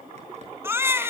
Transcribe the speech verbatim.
(no speech)